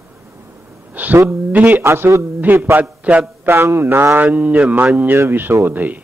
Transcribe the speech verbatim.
शुद्धि अशुद्धि पश्चात्तां नान्य मान्य विशोधे।